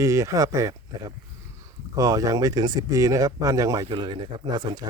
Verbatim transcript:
ปีห้าแปดนะครับก็ยังไม่ถึงสิบปีนะครับบ้านยังใหม่อยู่เลยนะครับน่าสนใจ